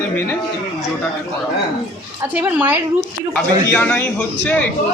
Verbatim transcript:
মেনে জোটাকে করা। আচ্ছা, এবার মায়ের রূপ কি রূপ? আবেগিয়ানাই হচ্ছে